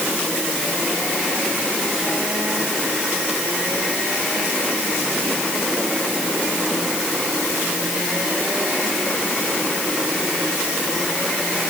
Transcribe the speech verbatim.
(no speech)